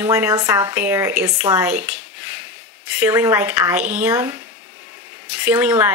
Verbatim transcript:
Anyone else out there is like feeling like I am, feeling like